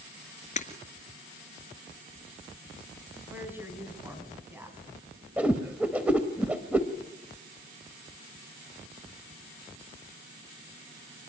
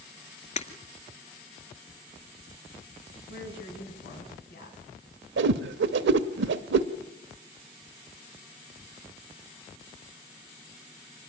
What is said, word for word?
Where's your uniform? Yeah.